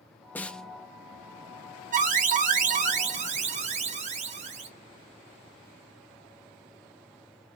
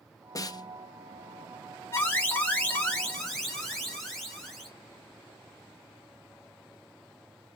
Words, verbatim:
(no speech)